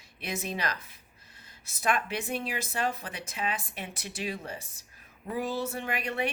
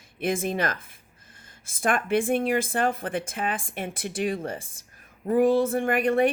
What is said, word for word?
is enough. Stop busying yourself with a task and to-do list, rules and regulations.